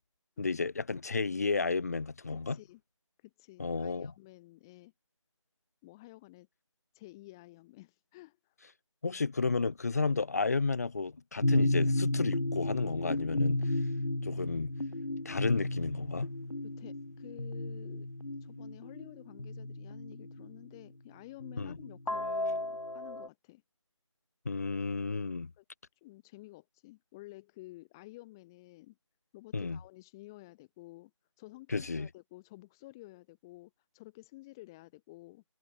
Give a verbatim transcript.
근데 이제 약간 제이의 아이언맨 같은 건가? 그치. 그치. 어. 아이언맨의 뭐 하여간에 제이의 아이언맨. 혹시 그러면은 그 사람도 아이언맨하고 같은 이제 수트를 입고 하는 건가? 아니면은 조금 다른 느낌인 건가? 그 대 그 저번에 헐리우드 관계자들이 하는 얘기를 들었는데 그 아이언맨 음. 하는 역할을 하는 것 같아. 음. 그러니까 좀 재미가 없지. 원래 그 아이언맨은 로버트 음. 다우니 주니어여야 되고 저 성격이어야 그지. 되고 저 목소리여야 되고 저렇게 승질을 내야 되고